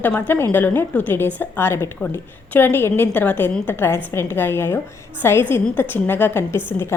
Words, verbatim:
మాత్రం ఎండలోనే two three days ఆరబెట్టుకోండి. చూడండి ఎండిన తర్వాత ఎంత ట్రాన్స్పరెంట్గా అయ్యాయో, సైజు ఇంత చిన్నగా కనిపిస్తుంది.